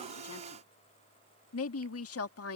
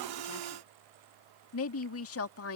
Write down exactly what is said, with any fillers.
gentle. Maybe we shall find